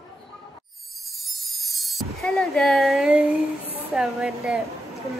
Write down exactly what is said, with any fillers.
Hello guys, sama ada